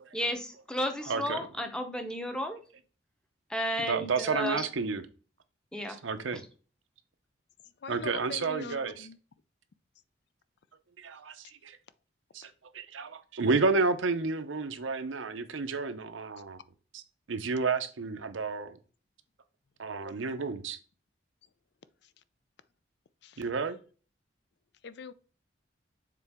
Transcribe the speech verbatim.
Yes, close this Okay. room and open new room. And That, that's what I'm uh, asking you. yeah. Okay. Why Okay, not I'm open sorry, new guys. room? We're gonna open new rooms right now. You can join uh, if you're asking about uh, new rooms. You heard? Every